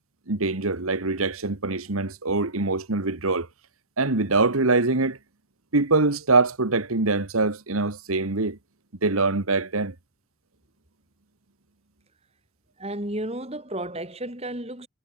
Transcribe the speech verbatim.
danger like rejection, punishments, or emotional withdrawal. And without realizing it, people starts protecting themselves in a same way they learned back then. And you know, the protection can look